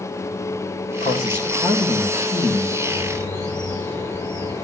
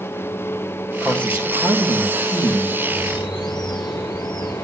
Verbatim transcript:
Als is het eindelijk goed.